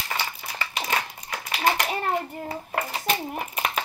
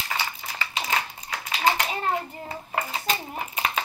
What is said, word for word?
At the end, I would do a segment